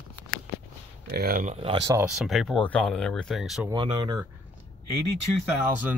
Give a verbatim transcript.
and I saw some paperwork on it and everything. So one owner, eighty-two thousand